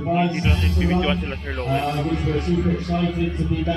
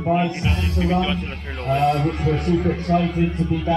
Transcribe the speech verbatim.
uh, which we're super excited to be back.